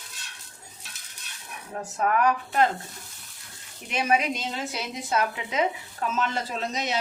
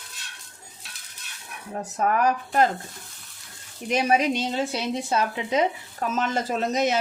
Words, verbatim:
நல்லா சாஃப்டாக இருக்குது. இதே மாதிரி நீங்களும் செஞ்சு சாப்பிட்டுட்டு கமெண்டில் சொல்லுங்கள்.